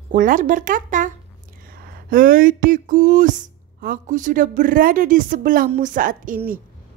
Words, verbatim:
Ular berkata, "Hei tikus, aku sudah berada di sebelahmu saat ini.